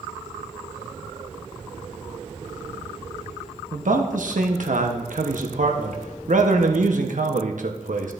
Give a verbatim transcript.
About the same time in Cuddy's apartment, rather an amusing comedy took place.